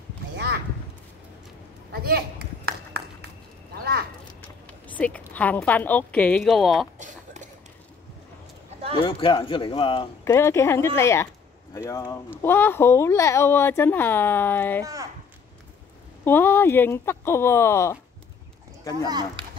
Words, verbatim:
Mày à. Là gì? Đâu là? 識行翻屋企嘅喎。佢屋企行出嚟㗎嘛？佢屋企行出嚟啊？係啊。哇，好叻喎！真係。哇，認得嘅喎。跟人啊！